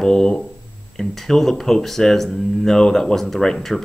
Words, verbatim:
until the Pope says, no, that wasn't the right interpretation.